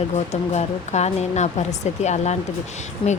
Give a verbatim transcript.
గౌతమ్ గారు. కానీ నా పరిస్థితి అలాంటిది. మీ